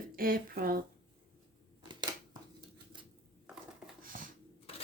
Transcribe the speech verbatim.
April.